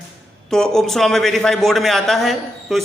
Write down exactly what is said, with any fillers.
तो उपस्लॉ में verify board में आता है तो